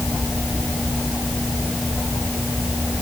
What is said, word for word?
(no speech)